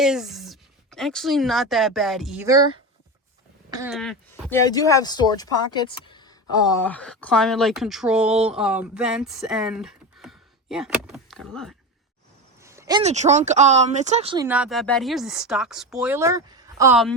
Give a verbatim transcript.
is actually not that bad either. Um, yeah, I do have storage pockets, uh, climate light control, um, vents, and yeah, gotta love it. In the trunk, um, it's actually not that bad. Here's the stock spoiler. Um,